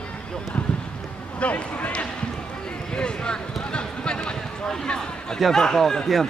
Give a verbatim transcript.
Atento, falta, atento.